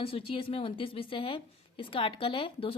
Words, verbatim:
सूची इसमें उनतीस विषय है। इसका आर्टिकल है दो सौ